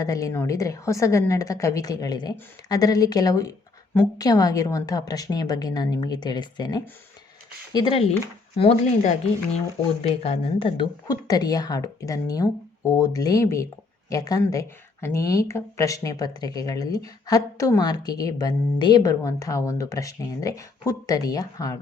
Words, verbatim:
ದಲ್ಲಿ ನೋಡಿದರೆ ಹೊಸಗನ್ನಡದ ಕವಿತೆಗಳಿದೆ. ಅದರಲ್ಲಿ ಕೆಲವು ಮುಖ್ಯವಾಗಿರುವಂತಹ ಪ್ರಶ್ನೆಯ ಬಗ್ಗೆ ನಾನು ನಿಮಗೆ ತಿಳಿಸ್ತೇನೆ. ಇದರಲ್ಲಿ ಮೊದಲನೇದಾಗಿ ನೀವು ಓದಬೇಕಾದಂಥದ್ದು ಹುತ್ತರಿಯ ಹಾಡು. ಇದನ್ನು ನೀವು ಓದಲೇಬೇಕು. ಯಾಕಂದರೆ ಅನೇಕ ಪ್ರಶ್ನೆ ಪತ್ರಿಕೆಗಳಲ್ಲಿ ಹತ್ತು ಮಾರ್ಕಿಗೆ ಬಂದೇ ಬರುವಂತಹ ಒಂದು ಪ್ರಶ್ನೆ ಅಂದರೆ ಹುತ್ತರಿಯ ಹಾಡು.